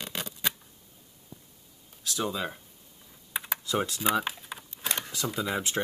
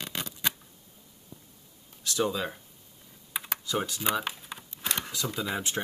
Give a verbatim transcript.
still there. So it's not something abstract.